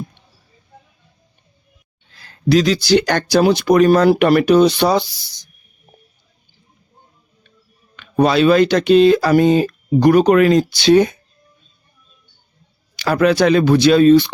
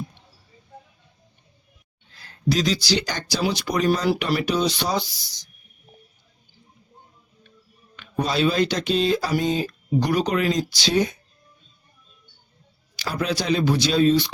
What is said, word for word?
দিয়ে দিচ্ছি এক চামচ পরিমাণ টমেটো সস। ওয়াই ওয়াইটাকে আমি গুঁড়ো করে নিচ্ছি, আপনারা চাইলে ভুজিয়াও ইউজ